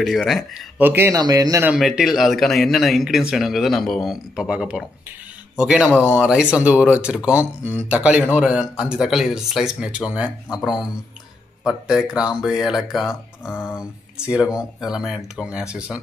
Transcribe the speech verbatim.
Ready வரேன். Okay, நம்ம என்னென்ன மெட்டீரியல் அதுக்கான என்னென்ன இன்க்ரீடியன்ஸ் வேணுங்கிறத நம்ம இப்போ பார்க்க போகிறோம். ஓகே, நம்ம ரைஸ் வந்து ஊற வச்சுருக்கோம். தக்காளி வேணும், ஒரு அஞ்சு தக்காளி ஸ்லைஸ் பண்ணி வச்சுக்கோங்க. அப்புறம் பட்டை, கிராம்பு, ஏலக்காய், சீரகம் இதெல்லாமே எடுத்துக்கோங்க ஆஸ் யூசுவல்.